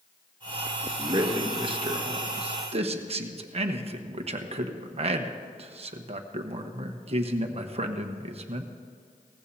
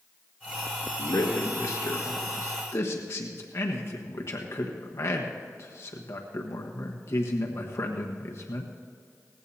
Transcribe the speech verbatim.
"Really, Mister Holmes, this exceeds anything which I could have imagined," said Doctor Mortimer, gazing at my friend in amazement.